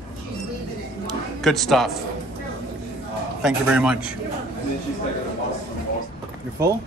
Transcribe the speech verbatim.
Good stuff. Thank you very much. You're full?